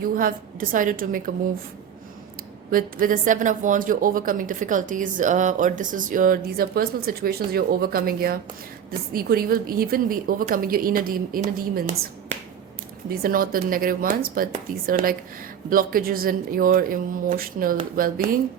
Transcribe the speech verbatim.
you have decided to make a move. With with the Seven of Wands, you're overcoming difficulties, uh, or this is your these are personal situations you're overcoming here. This you could even even be overcoming your inner de inner demons. These are not the negative ones, but these are like blockages in your emotional well-being.